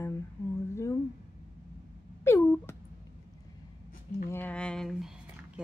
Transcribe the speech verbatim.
Um, we'll zoom. Boop. And